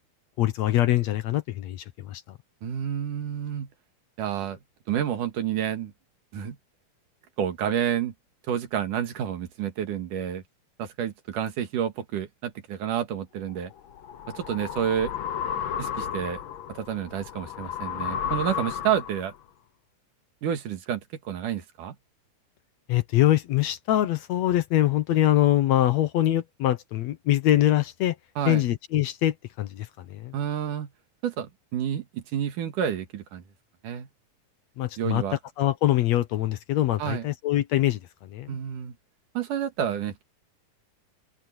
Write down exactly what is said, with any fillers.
効率を上げられるんじゃないかなという風な印象を受けました。うーん。いや、ちょっと目もほんとにね、うん、結構画面長時間何時間も見つめてるんで、さすがにちょっと眼精疲労っぽくなってきたかなと思ってるんで、ま、ちょっとね、そういう意識して温めるの大事かもしれませんね。このなんか蒸しタオルって、用意する時間って結構長いんですか？えっと、用意す蒸しタオル、そうですね、ほんとにあの、まあ、方法によまあ、ちょっと、み水で濡らして、レはい。ンジでチンしてって感じですかね。ああ、ちょっと、にいち、にふんくらいでできる感じですかね。まあ、ちょっと、ま、あった用意は。かさは好みによると思うんですけど、まあ、大はい。体そういったイメージですかね。うんうん。ま、それだったらね